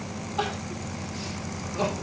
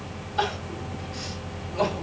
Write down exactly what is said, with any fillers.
(no speech)